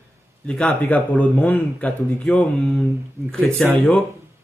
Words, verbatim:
Les cas, puis pour l'autre monde, catholique, chrétien,